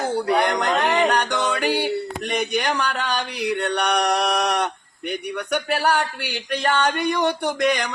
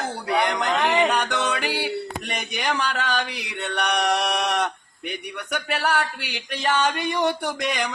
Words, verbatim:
બે મહિના દોડી લેજે મારા વીરલા બે દિવસ પેલા ટ્વીટ આવ્યું તું બે